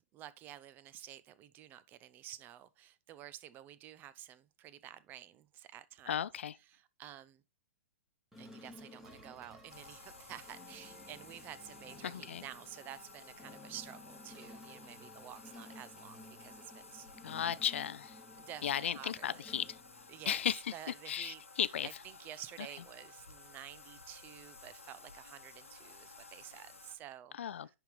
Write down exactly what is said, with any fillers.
Lucky I live in a state that we do not get any snow. The worst thing but we do have some pretty bad rains at Oh, times. okay. Um, and you definitely don't wanna go out in any of that, and we've had some major heat Okay. now, so that's been a kind of a struggle too, you know, maybe the walk's not as long because it's been s Gotcha. Yeah, I definitely didn't think hotter about the heat. lately. Yes, the the heat Heat I wave. think yesterday Okay. was ninety-two, but felt like a hundred and two is what they said, so Oh.